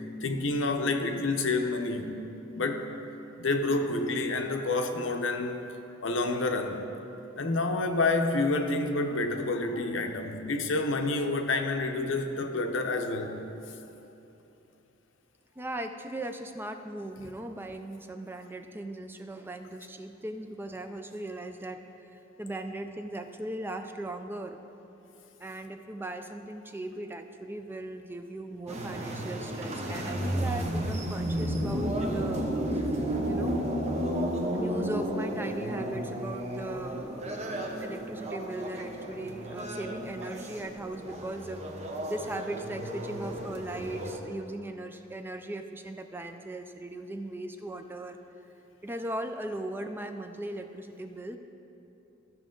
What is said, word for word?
thinking of like it will save money, but they broke quickly and the cost more than along the run. And now I buy fewer things but better quality items. It saves money over time and reduces the clutter as well. Yeah, actually, that's a smart move, you know, buying some branded things instead of buying those cheap things because I've also realized that the branded things actually last longer. And if you buy something cheap, it actually will give you more financial stress. And I think I've become conscious about the, you know, use of my tiny habits about the electricity bills and actually uh, saving energy at house because uh, these habits like switching off uh, lights, using energy energy efficient appliances, reducing wastewater, it has all uh, lowered my monthly electricity bill